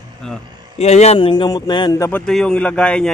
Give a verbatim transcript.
Oh. Yan yan, yung gamot na yan. Dapat yung ilagay niya